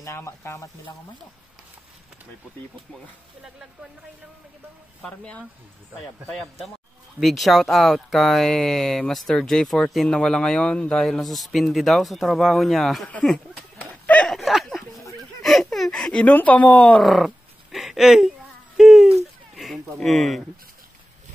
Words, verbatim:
Nakamat mo lang ang manok. May puti-put mo nga. Ilaglag ko na kayo lang mag-ibang mo. Parmi ah. Tayab, tayab damo. Big shout out kay Master J fourteen na wala ngayon dahil nasuspindi daw sa trabaho niya. Inom pa more. Eh. Inom pa more.